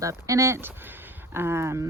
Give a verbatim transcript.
up in it. Um,